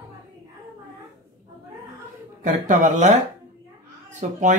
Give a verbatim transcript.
கரெக்டாக வரல. So point